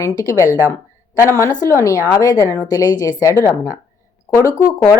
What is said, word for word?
ఇంటికి వెళ్దాం తన మనసులోని ఆవేదనను తెలియజేశాడు రమణ. కొడుకు కోడ